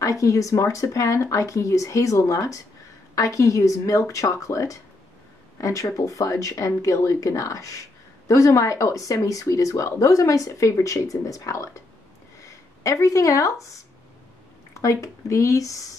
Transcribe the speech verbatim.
I can use marzipan, I can use hazelnut, I can use milk chocolate, and triple fudge, and gilded ganache. Those are my, oh, semi-sweet as well. Those are my favorite shades in this palette. Everything else, like these